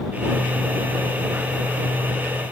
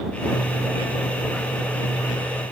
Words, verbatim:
(no speech)